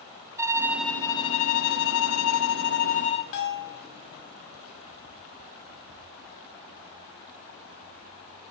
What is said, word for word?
(no speech)